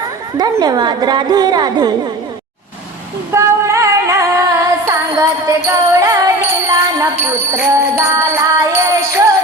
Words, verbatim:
धन्यवाद. राधे राधे. गवळण सांगत गवळणीला न पुत्र झाला यशो